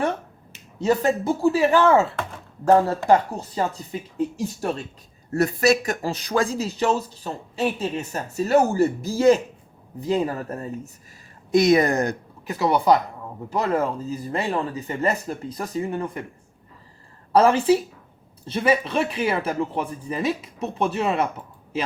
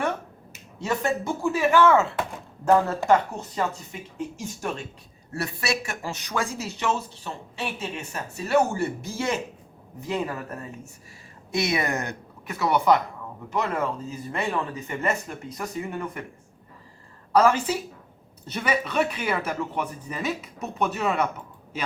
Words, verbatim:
il a fait beaucoup d'erreurs dans notre parcours scientifique et historique. Le fait qu'on choisit des choses qui sont intéressantes. C'est là où le biais vient dans notre analyse. Et euh, qu'est-ce qu'on va faire? On ne veut pas, là, on est des humains, là, on a des faiblesses, là, puis ça, c'est une de nos faiblesses. Alors ici, je vais recréer un tableau croisé dynamique pour produire un rapport.